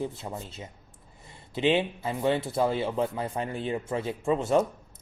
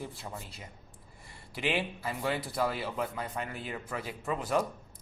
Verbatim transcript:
Sa Malaysia. Today, I'm going to tell you about my final year project proposal.